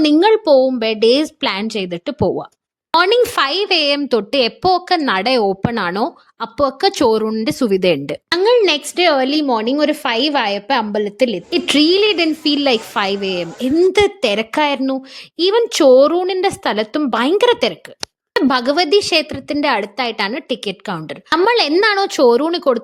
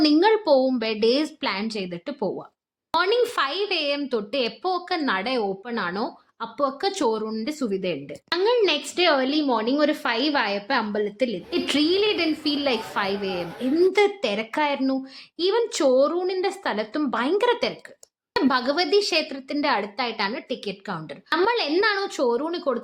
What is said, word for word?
നിങ്ങൾ പോകുമ്പോൾ days plan ചെയ്തിട്ട് പോവുക. മോർണിംഗ് ഫൈവ് എ എം തൊട്ട് എപ്പോൾ ഒക്കെ നട ഓപ്പൺ ആണോ അപ്പോൾ ഒക്കെ ചോറൂണിന്റെ സുവിധയുണ്ട്. ഞങ്ങൾ നെക്സ്റ്റ് ഡേ ഏർലി മോർണിംഗ് ഒരു ഫൈവ് ആയപ്പോൾ അമ്പലത്തിൽ എത്തി. It really didn't feel like five A M. എന്ത് തിരക്കായിരുന്നു. ഈവൻ ചോറൂണിന്റെ സ്ഥലത്തും ഭയങ്കര തിരക്ക്. ഭഗവതി ക്ഷേത്രത്തിന്റെ അടുത്തായിട്ടാണ് ടിക്കറ്റ് കൗണ്ടർ. നമ്മൾ എന്നാണോ ചോറൂണ് കൊടുത്തത്